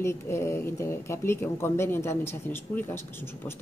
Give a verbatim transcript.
que aplique un convenio entre administraciones públicas, que es un supuesto